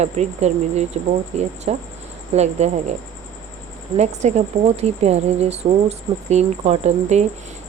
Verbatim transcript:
Fabric ਗਰਮੀ ਦੇ ਵਿੱਚ ਬਹੁਤ ਹੀ ਅੱਛਾ ਲੱਗਦਾ ਹੈਗਾ। ਨੈਕਸਟ ਹੈਗਾ ਬਹੁਤ ਹੀ ਪਿਆਰੇ ਜਿਹੇ ਸੂਟਸ ਮਸਲੀਨ ਕਾਟਨ ਦੇ